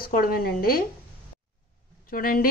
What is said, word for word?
చేసుకోవడమేనండి. చూడండి